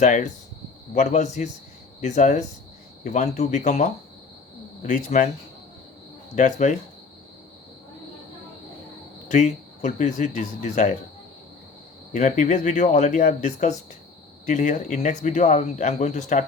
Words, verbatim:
child. What was his desires? He want to become a rich man. That's why tree fulfills his desire. In my previous video already I have discussed till here. In next video I am, I am going to start